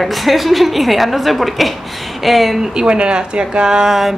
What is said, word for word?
Ni idea, no sé por qué. eh, Y bueno, nada, estoy acá